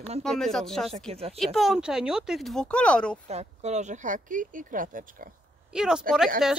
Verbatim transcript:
mamy zatrzaski. zatrzaski. I po połączeniu tych dwóch kolorów. Tak, w kolorze chaki i krateczka. I rozporek też.